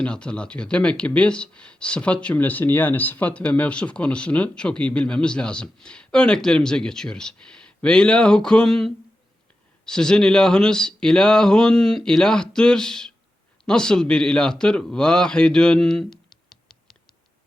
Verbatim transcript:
hatırlatıyor. Demek ki biz sıfat cümlesini yani sıfat ve mevsuf konusunu çok iyi bilmemiz lazım. Örneklerimize geçiyoruz. Ve ilahukum, sizin ilahınız ilahun, ilahtır. Nasıl bir ilahtır? Vahidun,